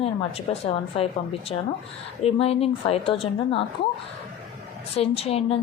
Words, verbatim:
నేను మర్చిపోయి seven five పంపించాను. రిమైనింగ్ ఫైవ్ థౌజండ్ నాకు సెండ్ చేయండి.